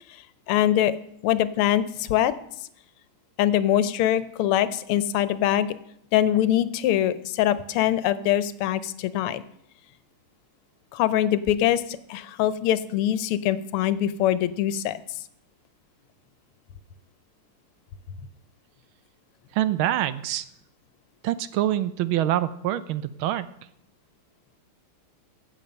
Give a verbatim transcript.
And uh, when the plant sweats and the moisture collects inside the bag, then we need to set up ten of those bags tonight, covering the biggest, healthiest leaves you can find before the dew sets. ten bags? That's going to be a lot of work in the dark.